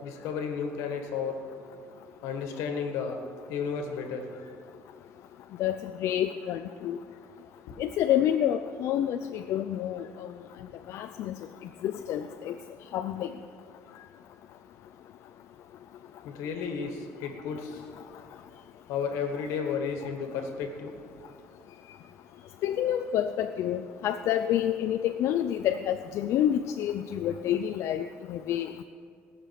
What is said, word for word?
discovering new planets or understanding the universe better. That's a great one, too. It's a reminder of how much we don't know um, and the vastness of existence. It's humbling. It really is. It puts our everyday worries into perspective. Speaking of perspective, has there been any technology that has genuinely changed your daily life in a way?